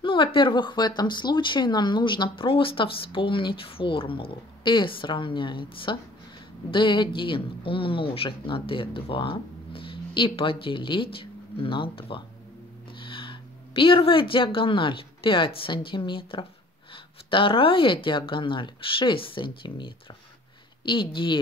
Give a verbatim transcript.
Ну, во-первых, в этом случае нам нужно просто вспомнить формулу. S равняется дэ один умножить на дэ два и поделить на два. Первая диагональ пять сантиметров, вторая диагональ шесть сантиметров. И